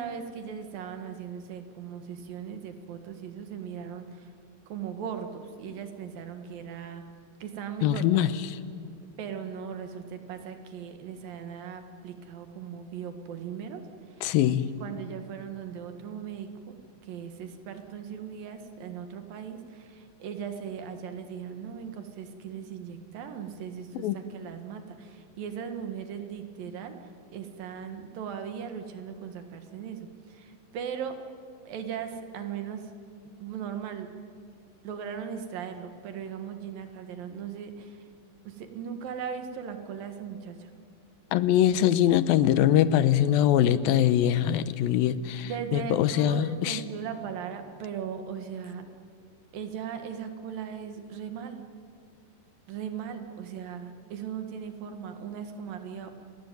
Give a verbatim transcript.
vez que ellas estaban haciéndose como sesiones de fotos y eso, se miraron como gordos y ellas pensaron que era que estaban muy normal, pero no, resulta y pasa que les habían aplicado como biopolímeros. Sí. Cuando ya fueron donde otro médico que es experto en cirugías en otro país, ellas eh, allá les dijeron, no, venga, ustedes que les inyectaron, ustedes esto está que las mata. Y esas mujeres literal están todavía luchando con sacarse en eso. Pero ellas al menos normal lograron extraerlo, pero digamos Gina Calderón, no sé, ¿usted nunca la ha visto la cola de esa muchacha? A mí esa Gina Calderón me parece una boleta de vieja, Juliet. Me, o sea, uy. La palabra, pero o sea, ella, esa cola es re mal, re mal, o sea, eso no tiene forma, una es como arriba,